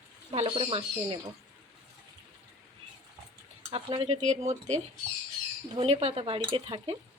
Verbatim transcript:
ভালো করে মাখিয়ে নেব। আপনারা যদি এর মধ্যে ধনে পাতা বাড়িতে থাকে